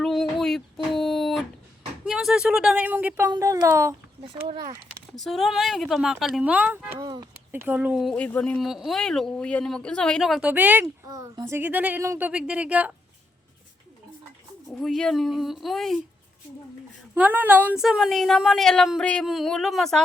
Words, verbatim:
Luoy pud. Nya unsay sulod ana imong gipang dala? Basura. Basura man imong gipamakal nimo? Oo. Ikaw luoy ba nimo? Uy, luoyan ni mag unsa may inom kag tubig? Oo. Oh. Sige dali inom tubig diri ga. Uy yan, uy. Ngano na unsa man ni naman ni alambre imong ulo mas